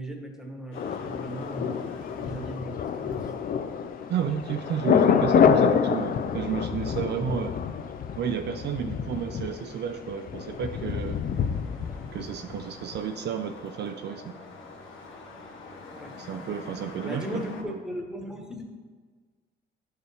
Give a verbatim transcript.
Obligé de mettre la main dans la poche. Ah oui, ok, putain, j'ai pas ça comme ça. Enfin, j'imaginais ça vraiment. Euh... Oui, il n'y a personne, mais du coup, en mode, c'est assez sauvage, quoi. Je pensais pas que, que ça, qu'on se serait servi de ça en mode pour faire du tourisme. C'est un peu, enfin, c'est un peu dommage. Bah, dis-moi, du coup,